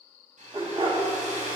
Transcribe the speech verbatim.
(no speech)